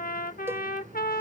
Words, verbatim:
(no speech)